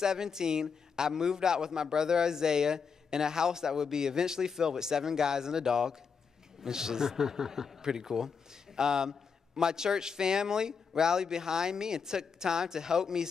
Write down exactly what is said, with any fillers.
seventeen, I moved out with my brother Isaiah in a house that would be eventually filled with seven guys and a dog, which is pretty cool. Um, my church family rallied behind me and took time to help me